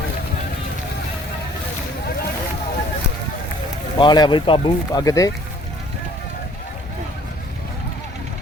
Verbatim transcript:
ਪਾ ਲਿਆ ਬਈ ਕਾਬੂ ਅੱਗ ਤੇ।